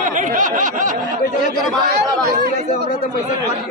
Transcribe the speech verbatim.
আমরা তো পয়সা